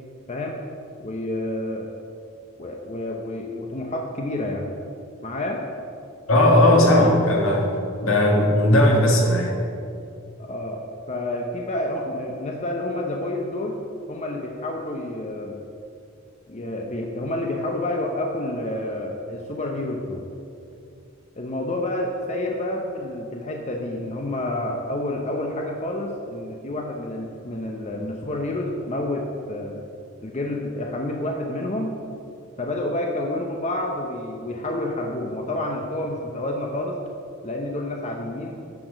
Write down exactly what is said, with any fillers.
فاهم؟ و... و... و... و... وطموحات كبيره يعني معايا. اه اه سامعك انا، مندمج بس معاك. اه ففي بقى الناس بقى اللي هم ذا بويز دول، هم اللي بيحاولوا ي... ي... بي... هم اللي بيحاولوا بقى يوقفوا ال- السوبر هيروز دول. الموضوع بقى ساير بقى في ال- في الحته دي، ان هم اول اول حاجه خالص ان في واحد من ال... من ال... من السوبر هيروز موت آه، الجيرل، حميت واحد منهم. فبداوا بقى يكونوا بعض وي- ويحاولوا يحاربوهم، وطبعا القوه مش متوازنه خالص، لان دول ناس عاديين